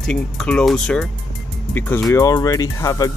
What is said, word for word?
getting closer because we already have a